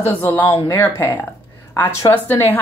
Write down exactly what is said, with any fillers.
It's a long, narrow path. I trust in a